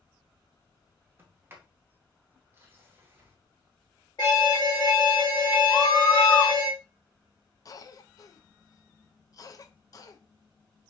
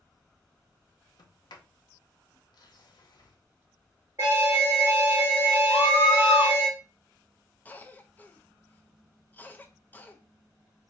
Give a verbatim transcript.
(no speech)